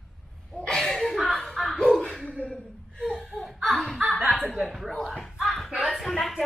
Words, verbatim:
That's a good gorilla. Okay, let's come back down.